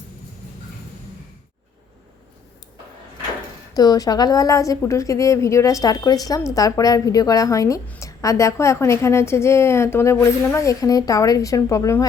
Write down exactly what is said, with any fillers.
তো সকালবেলা হচ্ছে পুটুসকে দিয়ে ভিডিওটা স্টার্ট করেছিলাম, তারপরে আর ভিডিও করা হয়নি। আর দেখো এখন এখানে হচ্ছে যে তোমাদের বলেছিলাম না যে এখানে টাওয়ারের ভীষণ প্রবলেম হয়।